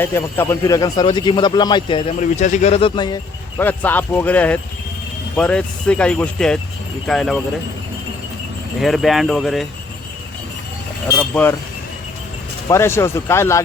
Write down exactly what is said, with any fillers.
ते फक्त आपण फिरूया, कारण सर्वांची किंमत आपल्याला माहिती आहे, त्यामुळे विचारायची गरजच नाही आहे. बघा चाप वगैरे आहेत, बरेचसे काही गोष्टी आहेत विकायला वगैरे, हेअर बँड वगैरे, रबर, बऱ्याचशा वस्तू काय लाग